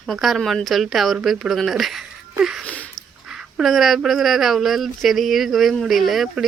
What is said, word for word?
உட்காரமான்னு சொல்லிட்டு அவர் போய் பிடுங்கினார். பிடுங்குறாரு பிடுங்குறாரு அவ்வளோ செடி இழுக்கவே முடியல. பிடி